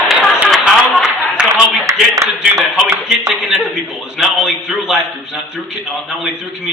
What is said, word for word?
So how, so how we get to do that, how we get to connect with people is not only through life groups, not through, not only through community.